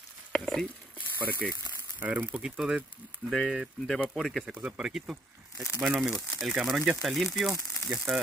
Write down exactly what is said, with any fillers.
así, para que agarre un poquito de, de, de vapor y que se cose parejito. Bueno amigos, el camarón ya está limpio, ya está